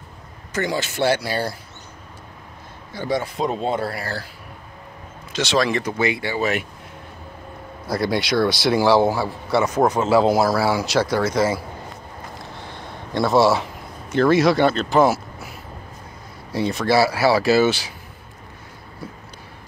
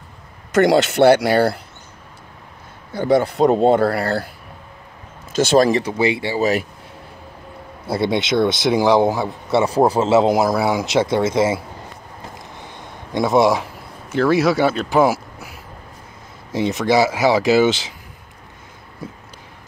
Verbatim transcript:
pretty much flat in there. Got about a foot of water in there, just so I can get the weight. That way I could make sure it was sitting level. I've got a four foot level one around and checked everything. And if uh, you're rehooking up your pump and you forgot how it goes,